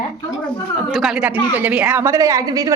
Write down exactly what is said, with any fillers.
তুই কালকে চারটে নিয়ে চলে যাবি আমাদের